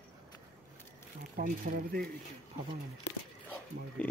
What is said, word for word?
Pan sarabde